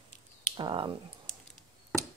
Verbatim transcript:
um,